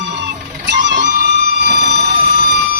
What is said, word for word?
(no speech)